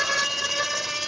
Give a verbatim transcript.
(no speech)